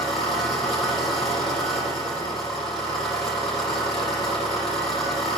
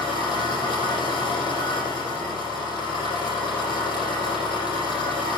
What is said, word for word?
(no speech)